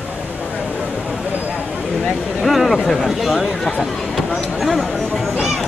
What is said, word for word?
No, no, no, no.